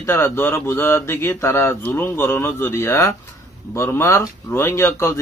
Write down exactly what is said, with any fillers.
তারা দ্বারা বোঝা দেখি তারা জুলুম গড়ানোর জরিয়া বর্মার রোহিঙ্গা